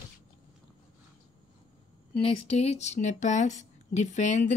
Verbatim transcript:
Next is Nepal's Dipendra